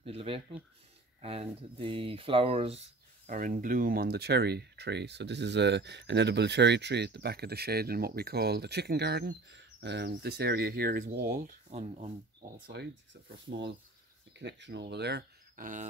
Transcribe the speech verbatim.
middle of April, and the flowers are in bloom on the cherry tree. So this is a, an edible cherry tree at the back of the shed in what we call the chicken garden. Um, this area here is walled on, on all sides, except for a small connection over there. Um,